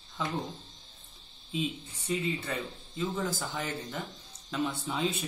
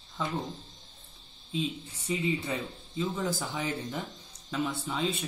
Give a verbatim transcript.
ಹಾಗೂ ಈ C D drive ಇವುಗಳ ಸಹಾಯದಿಂದ ನಮ್ಮ ಸ್ನಾಯು